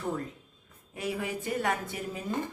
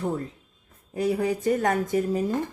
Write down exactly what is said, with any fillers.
ঝোল। এই হয়েছে লাঞ্চের মেনু।